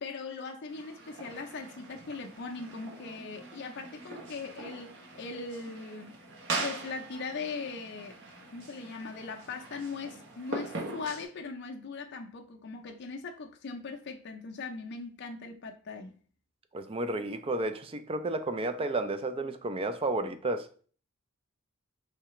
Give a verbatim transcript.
pero lo hace bien especial la salsita que le ponen, como que, y aparte como que el, el pues la tira de, ¿cómo se le llama? De la pasta no es, no es suave, pero no es dura tampoco, como que tiene esa cocción perfecta, entonces a mí me encanta el pad thai. Es muy rico, de hecho sí creo que la comida tailandesa es de mis comidas favoritas.